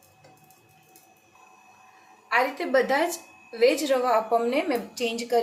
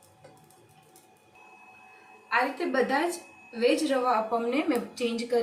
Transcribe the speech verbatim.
આ રીતે બધા જ વેજ રવા અપમને મેં ચેન્જ કરી